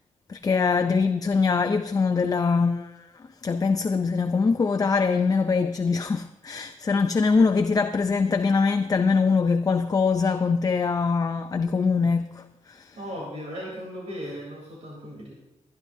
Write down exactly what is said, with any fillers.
perché eh, devi- bisogna, io sono della, cioè penso che bisogna comunque votare il meno peggio, diciamo, se non ce n'è uno che ti rappresenta pienamente, almeno uno che qualcosa con te ha, ha di comune, ecco. Ovvio, è anche un dovere, non soltanto un diritto.